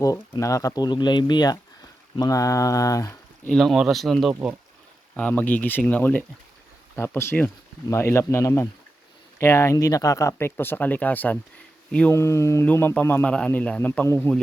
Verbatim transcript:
po, nakakatulog lang yung biya. Mga ilang oras lang daw po, uh, magigising na uli. Tapos yun, mailap na naman. Kaya hindi nakaka-apekto sa kalikasan yung lumang pamamaraan nila ng panguhuli